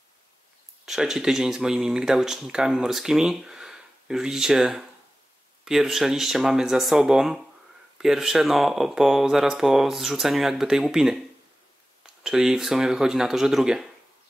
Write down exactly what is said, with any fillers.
Trzeci tydzień z moimi migdałecznikami morskimi. Już widzicie, pierwsze liście mamy za sobą. Pierwsze no po, zaraz po zrzuceniu jakby tej łupiny. Czyli w sumie wychodzi na to, że drugie.